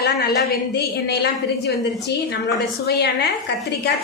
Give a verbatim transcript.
எல்லாம் நல்லா வெந்து எண்ணெயெல்லாம் பிரிஞ்சு வந்துருச்சு. நம்மளோட சுவையான கத்திரிக்காய்